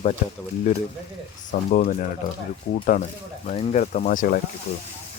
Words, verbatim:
പറ്റാത്ത വലിയൊരു സംഭവം തന്നെയാണ് കേട്ടോ. ഒരു കൂട്ടാണ്, ഭയങ്കര തമാശകളായിരിക്കും ഇപ്പോഴും.